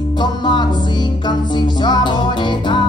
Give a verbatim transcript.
Тоннации, концы, вся родина.